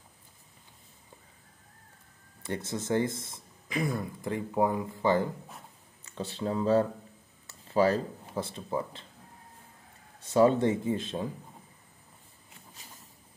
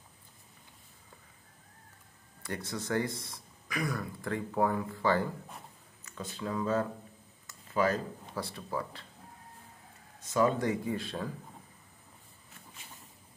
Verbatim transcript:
Exercise three point five, question number five, first part. Solve the equation